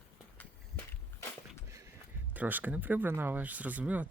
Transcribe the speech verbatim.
Трошки не прибрано, але ж зрозуміло.